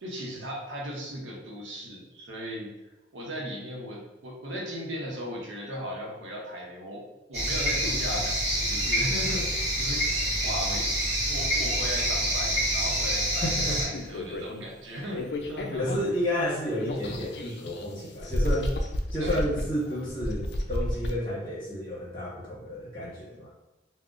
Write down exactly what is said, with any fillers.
就其实它它就是个都市，所以我在里面，我我我在金边的时候，我觉得就好像回到台北，我我没有在度假的感觉，就是就是哇，我我我回来上班，然后回来待着太多的这种感觉。可是应该还是有一点点异国风情吧，就算就算是都市，东京跟台北是有很大不同的感觉嘛。